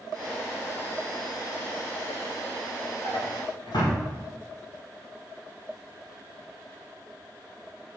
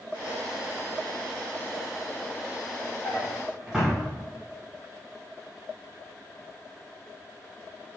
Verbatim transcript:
(no speech)